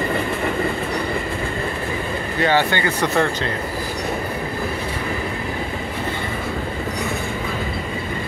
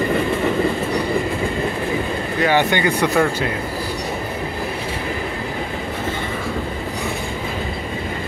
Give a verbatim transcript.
Yeah, I think it's the thirteenth.